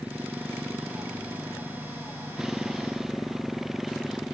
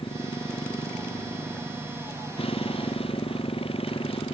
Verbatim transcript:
(no speech)